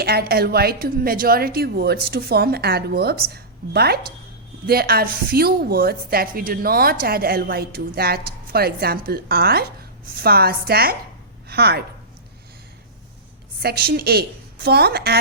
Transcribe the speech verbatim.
add ly to majority words to form adverbs, but there are few words that we do not add ly to. That, for example, are fast and hard. Section A. Form